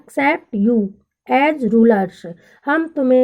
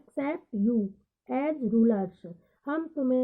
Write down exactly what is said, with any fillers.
accept you as rulers, हम तुम्हें